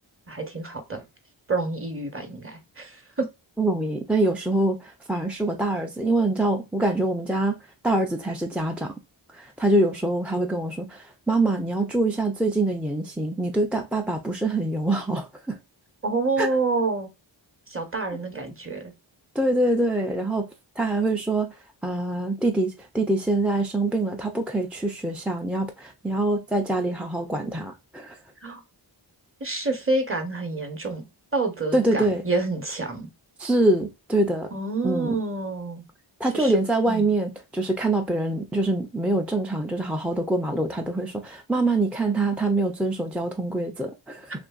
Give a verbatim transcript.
还挺好的，不容易抑郁吧？应该。不容易，但有时候反而是我大儿子，因为你知道，我感觉我们家大儿子才是家长，他就有时候他会跟我说：“妈妈，你要注意一下最近的言行，你对大爸爸不是很友好。哦，小大人的感觉。对对对，然后他还会说，呃，弟弟弟弟现在生病了，他不可以去学校，你要你要在家里好好管他。是非感很严重，道德对对对，感也很强。是对的，嗯。哦，他就连在外嗯，面，就是看到别人就是没有正常，就是好好的过马路，他都会说：“妈妈，你看他，他没有遵守交通规则。”